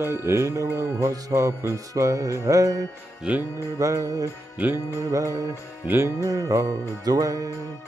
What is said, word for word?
in a one-horse open sleigh. Hey, jingle bell, jingle bell, jingle all the way.